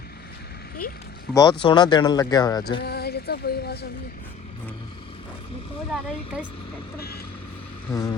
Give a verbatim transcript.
ਕੀ ਬਹੁਤ ਸੋਹਣਾ ਦਿਨ ਲੱਗਿਆ ਹੋਇਆ ਅੱਜ ਇਹ ਤਾਂ ਕੋਈ ਵਾਸ ਨਹੀਂ ਬਹੁਤ ਜ਼ਿਆਦਾ ਵੀ ਟੈਸਟ ਹੂੰ